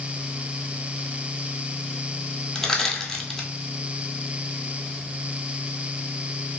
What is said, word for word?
(no speech)